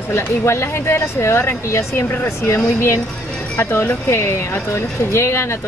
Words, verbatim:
Igual la gente de la ciudad de Barranquilla siempre recibe muy bien a todos los que, a todos los que llegan, a todos